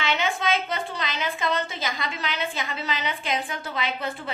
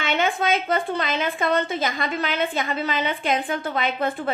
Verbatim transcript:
minus Y equal to minus का one, तो यहाँ भी माइनस यहाँ भी माइनस कैंसिल, तो वाई इक्वल टू